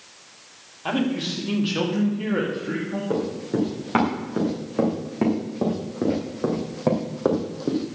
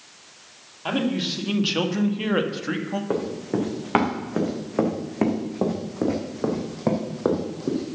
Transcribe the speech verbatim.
Haven't you seen children here at the street corner?